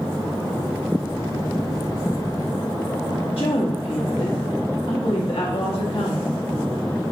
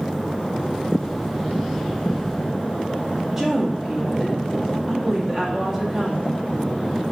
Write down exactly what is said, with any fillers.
Joe, he said, I believe the outlaws are coming.